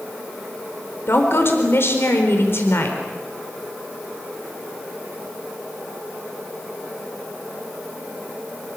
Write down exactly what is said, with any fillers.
Don't go to the missionary meeting tonight.